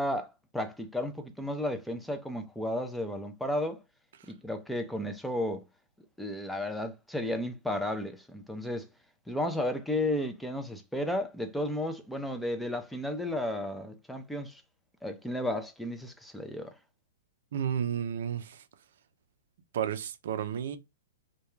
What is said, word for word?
practicar un poquito más la defensa como en jugadas de balón parado, y creo que con eso la verdad serían imparables. Entonces, pues vamos a ver qué, qué nos espera. De todos modos, bueno, de, de la final de la Champions, ¿a quién le vas? ¿Quién dices que se la lleva? Mm, por, por mí,